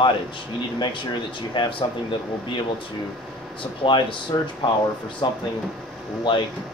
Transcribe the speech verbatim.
wattage. You need to make sure that you have something that will be able to supply the surge power for something like